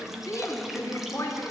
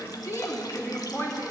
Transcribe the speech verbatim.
Seems to be pointing